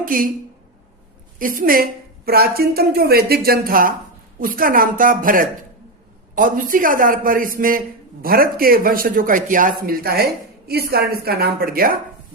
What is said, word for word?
कि इसमें प्राचीनतम जो वैदिक जन था उसका नाम था भरत, और उसी के आधार पर इसमें भरत के वंशजों का इतिहास मिलता है, इस कारण इसका नाम पड़ गया